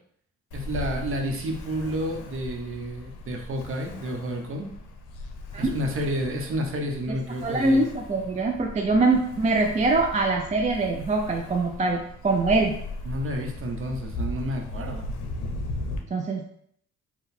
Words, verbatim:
es la, la discípulo de, de Hawkeye, de Ojo de Halcón. Es una serie, es una serie si no me equivoco. No la he visto, porque yo me, me refiero a la serie de Hawkeye como tal, como él. No la he visto entonces, no, no me acuerdo. Entonces,